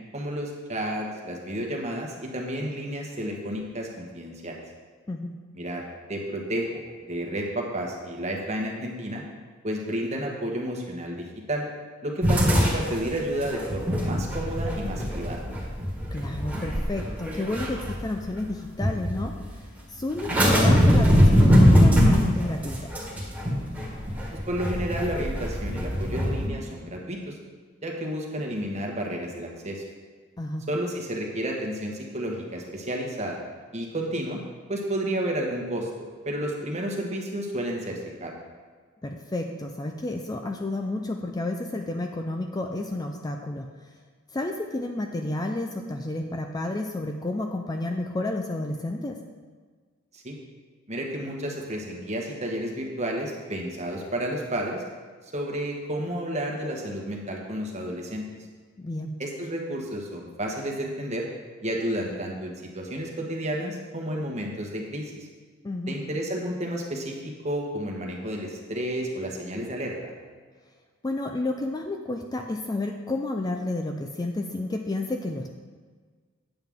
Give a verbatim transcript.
como los chats, las videollamadas y también líneas telefónicas confidenciales. Ujú. Mira, Te Protejo de Red Papás y Lifeline Argentina, pues brindan apoyo emocional digital, lo que facilita pedir ayuda de forma más cómoda y más privada. Claro, perfecto. Qué bueno que existan opciones digitales, ¿no? Suele pasar que la atención es gratuita. Pues por lo general la orientación y el apoyo en línea son gratuitos, ya que buscan eliminar barreras de acceso. Ajá. Solo si se requiere atención psicológica especializada y continua, pues podría haber algún costo, pero los primeros servicios suelen ser cargo. Perfecto. ¿Sabes qué? Eso ayuda mucho porque a veces el tema económico es un obstáculo. ¿Sabes si tienen materiales o talleres para padres sobre cómo acompañar mejor a los adolescentes? Sí, mira que muchas ofrecen guías y talleres virtuales pensados para los padres sobre cómo hablar de la salud mental con los adolescentes. Bien. Estos recursos son fáciles de entender y ayudan tanto en situaciones cotidianas como en momentos de crisis. ¿Te Ujú. interesa algún tema específico como el manejo del estrés o las señales de alerta? Bueno, lo que más me cuesta es saber cómo hablarle de lo que siente sin que piense que lo